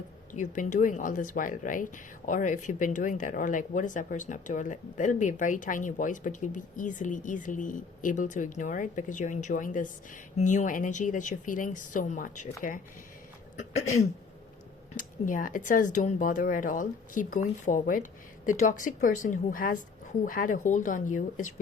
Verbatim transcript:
you've been doing all this while, right? Or if you've been doing that, or like what is that person up to, or like there'll be a very tiny voice, but you'll be easily easily able to ignore it because you're enjoying this new energy that you're feeling so much. Okay. Yeah, it says don't bother at all, keep going forward. The toxic person who has who had a hold on you is